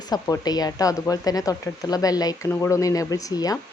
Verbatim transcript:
Support ചെയ്യുക കേട്ടോ. അതുപോലെ തന്നെ തൊട്ടടുത്തുള്ള ബെല്ലൈക്കണും കൂടെ ഒന്ന് എനേബിൾ ചെയ്യാം.